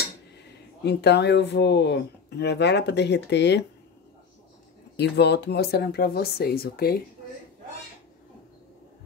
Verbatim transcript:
Então, eu vou levar ela pra derreter e volto mostrando pra vocês, ok?